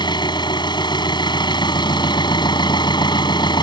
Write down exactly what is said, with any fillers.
(no speech)